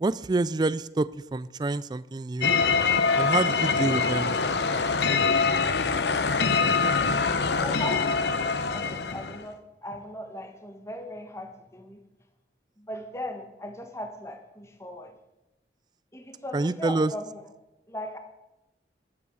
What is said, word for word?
What fears usually stop you from trying something new, and how did you deal with them? I will not I will not lie, it was very, very hard to deal with. But then I just had to like push forward. If it was Can you something I tell would us? have like